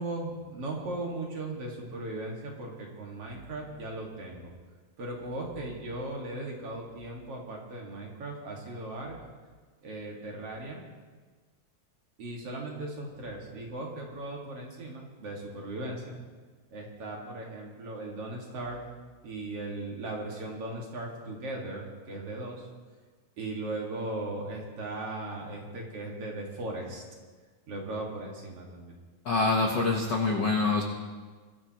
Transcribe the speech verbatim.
Juego- No juego muchos de supervivencia porque con Minecraft ya lo tengo, pero juegos que yo le he dedicado tiempo aparte de Minecraft ha sido Ark, eh, Terraria y solamente esos tres. Y juegos que he probado por encima de supervivencia está, por ejemplo, el Don't Starve y el- la versión Don't Starve Together, que es de dos. Y luego está este que es de The Forest. Lo he probado por encima también. Ah, The Forest está muy bueno.